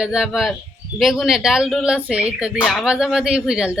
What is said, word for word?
আবার বেগুনে ডাল ডুল আছে ইত্যাদি আওয়াজ আওয়াজ দিয়ে ফুইরাল